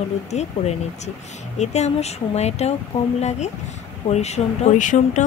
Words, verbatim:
হলুদ দিয়ে করে নিচ্ছি। এতে আমার সময়টাও কম লাগে, পরিশ্রমটা পরিশ্রমটাও